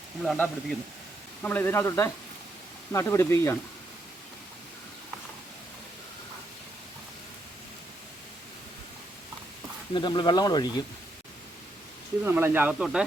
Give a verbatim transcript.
നമ്മൾ കണ്ടാൽ പിടിപ്പിക്കുന്നു. നമ്മൾ ഇതിനകത്തോട്ട് നട്ടുപിടിപ്പിക്കുകയാണ്. എന്നിട്ട് നമ്മൾ വെള്ളം കൂടെ ഒഴിക്കും. ഇത് നമ്മൾ അതിൻ്റെ അകത്തോട്ട്